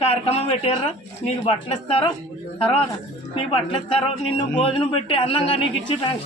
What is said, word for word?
కార్యక్రమం పెట్టారు, నీకు బట్టలు ఇస్తారు, తర్వాత నీకు బట్టలు ఇస్తారు, నిన్ను భోజనం పెట్టి అన్నంగా నీకు ఇచ్చి